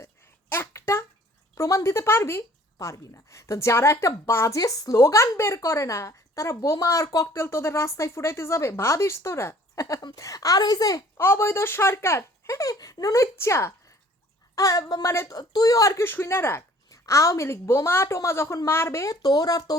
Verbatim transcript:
একটা প্রমাণ দিতে পারবি পারবি না। তো যারা একটা বাজে স্লোগান বের করে না, তারা বোমা আর ককটেল তোদের রাস্তায় ফুটাইতে যাবে, ভাবিস তোরা? আর ওই যে অবৈধ সরকার, নুনুচ্চা, মানে তুইও আর কি শুনে রাখ, আওয়ামী লীগ বোমা টোমা যখন মারবে তোর আর তোর